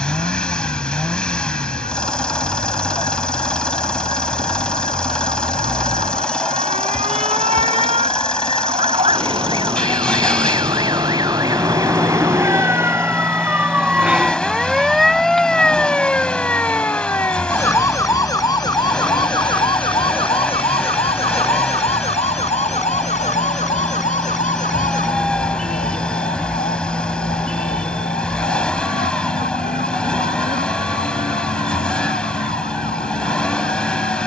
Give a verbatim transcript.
(no speech)